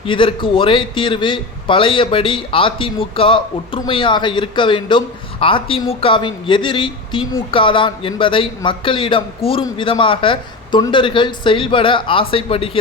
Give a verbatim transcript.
இதற்கு ஒரே தீர்வு, பழையபடி அதிமுக ஒற்றுமையாக இருக்க வேண்டும். அதிமுகவின் எதிரி திமுக தான் என்பதை மக்களிடம் கூறும் விதமாக தொண்டர்கள் செயல்பட ஆசைப்படுகிறார்.